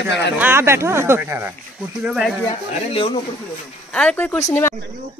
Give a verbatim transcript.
हाँ बैठो। अरे ले लो कुर्सी। अरे कोई कुर्सी नहीं।